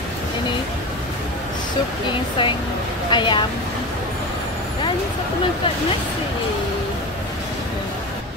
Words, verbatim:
Ini sup ginseng ayam. Dan satu mangkok nasi.